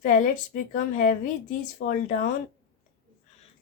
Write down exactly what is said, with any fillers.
pallets become heavy, these fall down